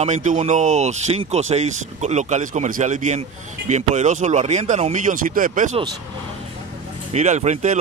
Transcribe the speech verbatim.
Unos cinco o seis locales comerciales bien, bien poderosos, lo arriendan a un milloncito de pesos. Mira, al frente de los